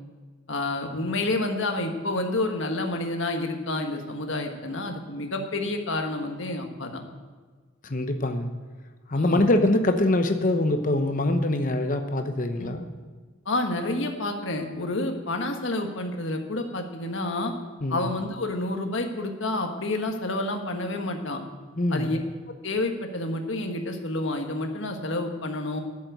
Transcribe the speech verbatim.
ஆ உண்மையிலே வந்து அவன் இப்போ வந்து ஒரு நல்ல மனிதனா இருக்கான் இந்த சமுதாயத்துலன்னா, அதுக்கு மிகப்பெரிய காரணம் வந்து எங்க அப்பா தான். கண்டிப்பாங்க. அந்த மனிதர்ட்டருந்து கத்துக்கின விஷயத்த உங்க இப்ப உங்க மகன்ட்ட நீங்க அழகா பாத்துக்கிறீங்களா? ஆ நெறைய பார்க்குறேன். ஒரு பணம் செலவு பண்றதுல கூட பார்த்தீங்கன்னா, அவன் ம். வந்து ஒரு ரூ. நூறு குடுத்தா அப்படியெல்லாம் செலவெல்லாம் பண்ணவே மாட்டான். அது ம். என்னவோ தேவைப்பட்டத மட்டும் என்கிட்ட சொல்லுவான். இத மட்டும் நான் செலவு பண்ணணும்.